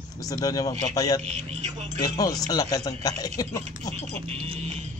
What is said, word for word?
Gusto daw niya magpapayat pero sa lakas ng kain.